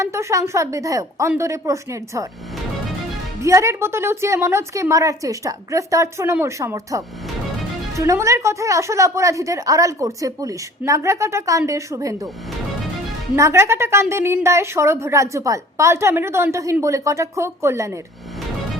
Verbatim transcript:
সাংসদ বিধায়ক অন্দরে প্রশ্নের ঝড়। বিয়ারের বোতলে উঁচিয়ে মনোজকে মারার চেষ্টা, গ্রেফতার তৃণমূল সমর্থক। তৃণমূলের কথায় আসল অপরাধীদের আড়াল করছে পুলিশ, নাগরাকাটা কাণ্ডের শুভেন্দু। নাগরাকাটা কাণ্ডে নিন্দায় সরব রাজ্যপাল, পাল্টা মেরুদণ্ডহীন বলে কটাক্ষ কল্যাণের।